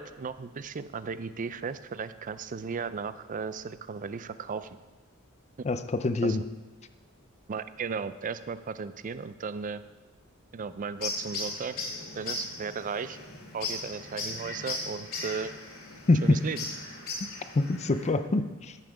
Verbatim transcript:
noch ein bisschen an der Idee fest. Vielleicht kannst du sie ja nach äh, Silicon Valley verkaufen. Erst patentieren. Mal, genau, erstmal patentieren und dann, äh, genau, mein Wort zum Sonntag. Dennis, werde reich, bau dir deine Tiny Häuser und äh, schönes Leben. Super.